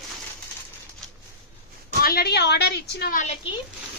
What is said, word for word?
already order ఇచ్చిన వాళ్ళకి